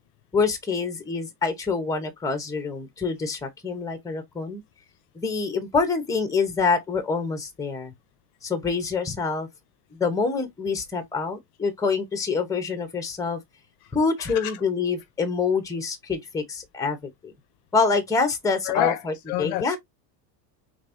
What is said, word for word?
Worst case is I throw one across the room to distract him like a raccoon. The important thing is that we're almost there. So brace yourself. The moment we step out, you're going to see a version of yourself who truly believe emojis could fix everything. Well, I guess that's all Correct. for So today. Yeah. that's